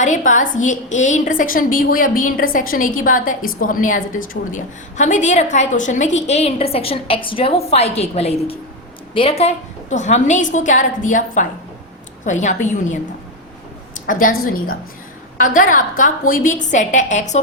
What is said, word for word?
हमारे पास ये A intersection B हो या बी इंटरसेक्शन ए की बात है, इसको हमने एज इट इज छोड़ दिया। हमें दे रखा है क्वेश्चन में कि ए इंटरसेक्शन एक्स जो है वो फाइव के इक्वल है, देखिए दे रखा है, तो हमने इसको क्या रख दिया फाइव, सॉरी यहाँ पे यूनियन था। अब ध्यान से सुनिएगा, अगर आपका कोई भी एक सेट है एक्स और